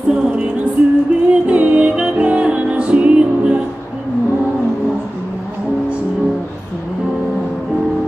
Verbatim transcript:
それの全てが悲しいんだ。